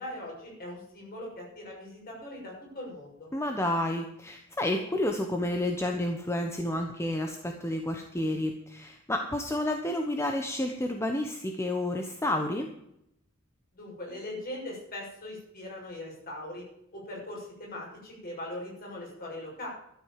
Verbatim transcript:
oggi è un simbolo che attira visitatori da tutto il mondo. Ma dai, sai, è curioso come le leggende influenzino anche l'aspetto dei quartieri, ma possono davvero guidare scelte urbanistiche o restauri? Dunque, le leggende spesso ispirano i restauri o percorsi tematici che valorizzano le storie locali.